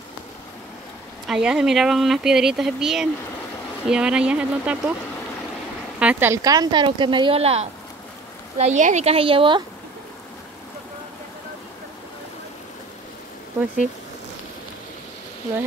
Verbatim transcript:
Allá se miraban unas piedritas bien. Y ahora ya se lo tapó. Hasta el cántaro que me dio la, la Jessica se llevó. Pues sí.